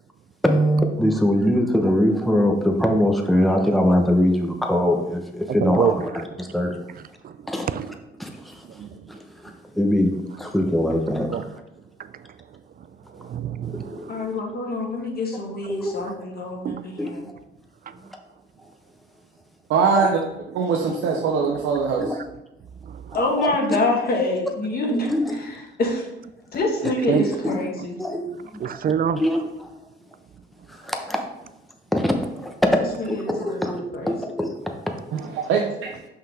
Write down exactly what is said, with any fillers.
Lisa, when you get to the replay of the promo screen, I think I'm gonna have to read you the code if, if it don't already start. It be tweaking like that. Alright, well, hold on. Let me get some weed so I can go over here. Find a room with some sense. Hold on, let me follow the house. Oh my God, you. This nigga is crazy. It's turn off. This nigga is really crazy. Hey.